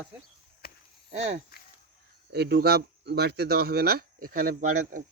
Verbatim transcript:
আছে, হ্যাঁ এই ডুগা বাড়তে দেওয়া হবে না, এখানে বাড়ে